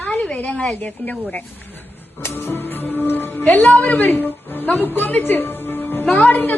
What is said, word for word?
നാല് പേര് ഞങ്ങൾ എൽ ഡി എഫിന്റെ കൂടെ. എല്ലാവരും വരും, നമുക്കൊന്നിച്ച് നാടിന്റെ